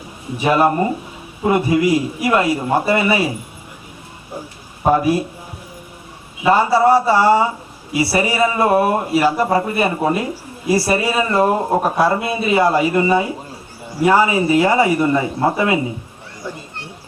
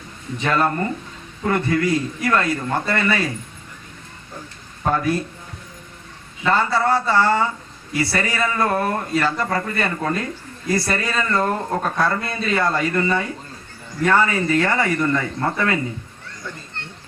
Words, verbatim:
జలము, పృథివీ, ఇవి ఐదు. మొత్తం ఎన్నయ్యాయి? పది. దాని తర్వాత ఈ శరీరంలో ఇదంతా ప్రకృతి అనుకోండి. ఈ శరీరంలో ఒక కర్మేంద్రియాలు ఐదు ఉన్నాయి, జ్ఞానేంద్రియాలు ఐదు ఉన్నాయి. మొత్తం ఎన్ని?